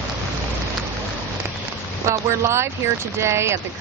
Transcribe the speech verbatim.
Well, we're live here today at the